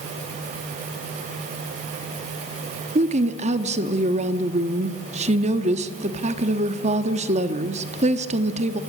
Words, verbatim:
Looking absently around the room, she noticed the packet of her father's letters placed on the table.